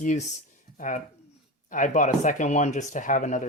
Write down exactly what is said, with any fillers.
use. Uh, I bought a second one just to have another